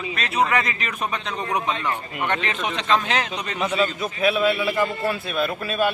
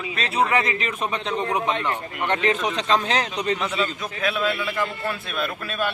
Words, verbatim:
page उड़ रहा है डेढ़ सौ बच्चन को ग्रुप बनना हो, अगर डेढ़ सौ से कम है तो मतलब जो फेल हुआ लड़का वो कौन से रुकने वाले